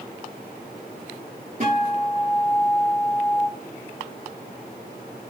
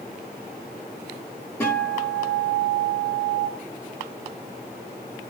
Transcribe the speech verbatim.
(no speech)